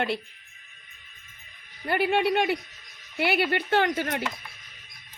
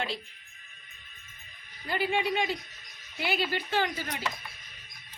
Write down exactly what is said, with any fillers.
ನೋಡಿ ನೋಡಿ ನೋಡಿ ನೋಡಿ ಹೇಗೆ ಬಿಡ್ತಾ ಉಂಟು ನೋಡಿ.